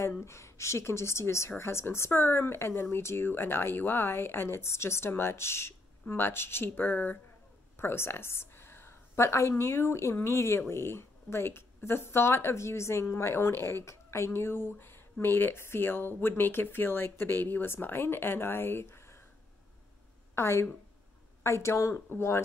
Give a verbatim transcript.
and she can just use her husband's sperm, and then we do an I U I, and it's just a much, much cheaper process. But I knew immediately, like, the thought of using my own egg, I knew made it feel, would make it feel like the baby was mine, and I, I, I don't want